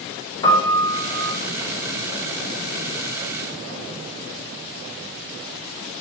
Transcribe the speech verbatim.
(no speech)